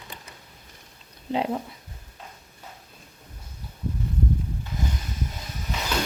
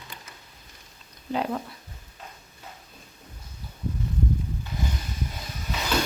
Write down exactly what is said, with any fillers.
ได้บ่